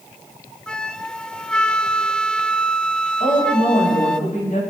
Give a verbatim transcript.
All Mullen doors will be notified.